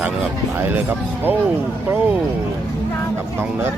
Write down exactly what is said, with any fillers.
ทางไปเลยครับโก้โก้กับน้องเนิร์ด